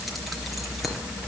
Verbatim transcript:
(no speech)